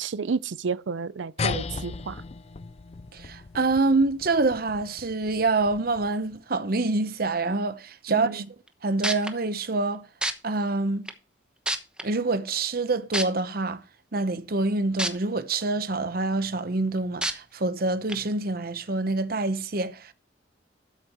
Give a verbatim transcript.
吃的一起结合来做计划？嗯，这个的话是要慢慢考虑一下，然后主要是嗯很多人会说，嗯，如果吃的多的话，那得多运动；如果吃的少的话，要少运动嘛，否则对身体来说那个代谢